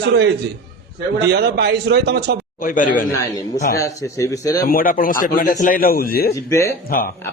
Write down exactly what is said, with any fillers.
ଦୁଇ ହଜାର ବାଇଶ ରୁ ତମେ ଛବିଶ କହିପାରିବେ। ନାଇଁ ମୁଁ ସେଇ ବିଷୟରେ ମୁଁ ଆପଣଙ୍କ ଷ୍ଟେଟମେଣ୍ଟ ଯିବେ